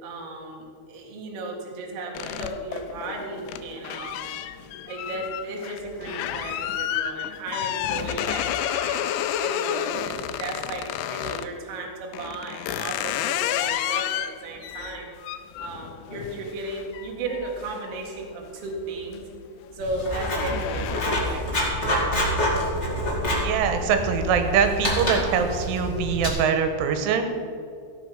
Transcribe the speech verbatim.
um, you know, to just have a healthier body, and um, like that, it's just a great time and kind of that's like your time to bond. At the same time, um, you're you're getting you're getting a combination of two things. So that's Yeah, exactly. Like that people that helps you be a better person